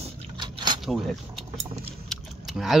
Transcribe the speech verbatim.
Thui thiệt. Ngã